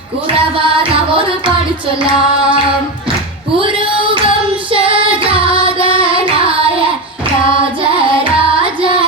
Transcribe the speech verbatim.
കുറവാന ഒരു പഠിച്ചൊല്ലാം കുരുവംശജാതനായ രാജരാജ